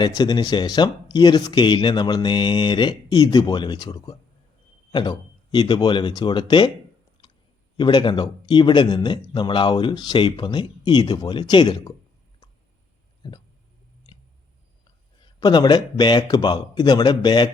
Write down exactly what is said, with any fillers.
വരച്ചതിന് ശേഷം ഈ ഒരു സ്കെയിലിനെ നമ്മൾ നേരെ ഇതുപോലെ വെച്ച് കൊടുക്കുക. കണ്ടോ, ഇതുപോലെ വെച്ച് കൊടുത്ത് ഇവിടെ കണ്ടോ, ഇവിടെ നിന്ന് നമ്മൾ ആ ഒരു ഷേപ്പ് ഒന്ന് ഇതുപോലെ ചെയ്തെടുക്കും. കണ്ടോ, അപ്പോൾ നമ്മുടെ ബാക്ക് ഭാഗം, ഇത് നമ്മുടെ ബാക്ക്